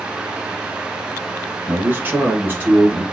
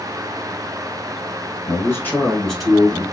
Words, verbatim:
Now this child is too old to